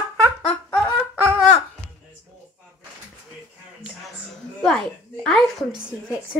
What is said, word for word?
Right, I've come to see Vixen.